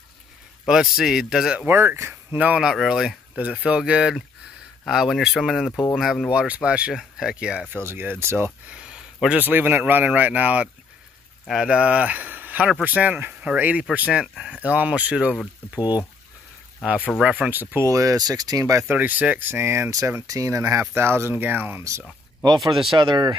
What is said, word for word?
But let's see, does it work? No, not really. Does it feel good uh, when you're swimming in the pool and having the water splash you? Heck yeah, it feels good. So we're just leaving it running right now at, at uh, one hundred percent or eighty percent. It'll almost shoot over the pool. Uh, for reference, the pool is sixteen by thirty-six and seventeen and a half thousand gallons. So, well, for this other